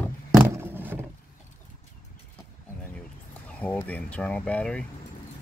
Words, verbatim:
And then you would hold the internal battery